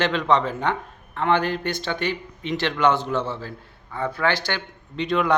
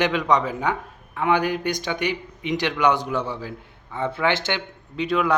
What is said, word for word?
Level পাবেন না, আমাদের পেজটাতেই প্রিন্টের ব্লাউজগুলো পাবেন। আর প্রাইসটা ভিডিওর